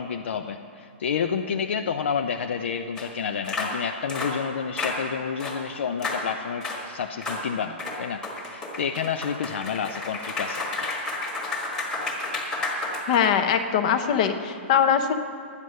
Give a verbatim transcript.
কিনতে হবে। তো এরকম কিনে, কিনে তখন আবার দেখা যায় যে এরকম তো আর কেনা যায় না। কারণ তুমি একটা মুভির জন্য তো নিশ্চয়ই একটা মুভির জন্য তো নিশ্চয়ই অন্য একটা প্ল্যাটফর্মের সাবস্ক্রিপশন কিনবা না, তাই না? তো এখানে আসলে একটু ঝামেলা আছে, কনফ্লিক্ট আছে। হ্যাঁ, একদম আসলেই। কারণ আসলে